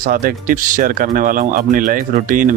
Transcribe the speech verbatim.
साथ एक tips share करने वाला हूँ अपनी लाइफ रूटीन